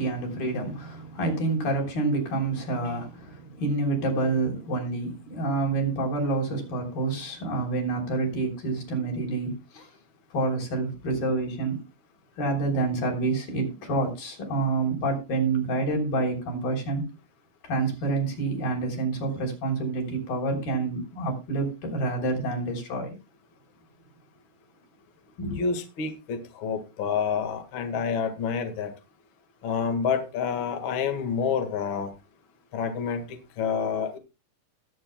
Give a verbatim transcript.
and freedom. I think corruption becomes uh, inevitable only uh, when power loses purpose, uh, when authority exists merely for self-preservation rather than service, it rots. Um, but when guided by compassion, transparency, and a sense of responsibility, power can uplift rather than destroy. You speak with hope, uh, and I admire that. Um, but uh, I am more uh, pragmatic. Uh,